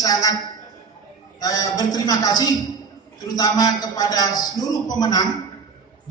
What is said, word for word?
sangat uh, berterima kasih terutama kepada seluruh pemenang